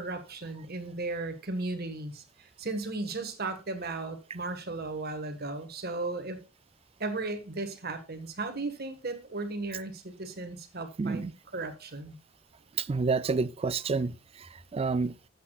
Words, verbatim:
corruption in their communities. Since we just talked about martial law a while ago, so if ever it- this happens, how do you think that ordinary citizens help fight corruption? Uh, That's a good question. Um,